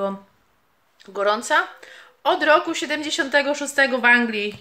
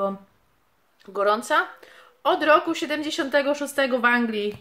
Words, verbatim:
gorąca. Od roku siedemdziesiątego szóstego w Anglii